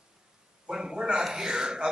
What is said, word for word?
when we're not here,